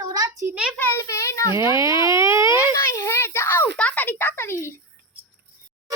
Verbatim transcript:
ওরা চিনে ফেলবে না। হ্যাঁ নয়, হ্যাঁ যাও তাড়াতাড়ি তাড়াতাড়ি।